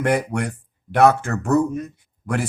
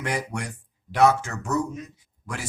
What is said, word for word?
met with Doctor Bruton, but it's